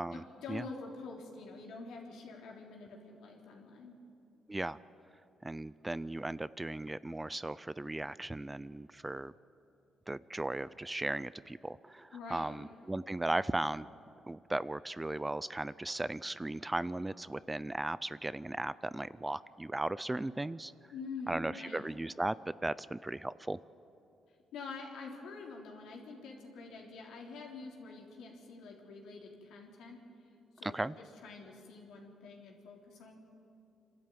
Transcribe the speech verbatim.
Um, Don't don't yeah, overpost, you know, you don't have to share every minute of your life online. yeah, and then you end up doing it more so for the reaction than for the joy of just sharing it to people. Right. Um, one thing that I found w- that works really well is kind of just setting screen time limits within apps or getting an app that might lock you out of certain things. I don't know Mhm, if you've ever right. used that, but that's been pretty helpful. No, I I've heard of them though, and I think that's a great idea. I have used where you can't see, like, related content, so if you're Okay. just trying to see one thing and focus on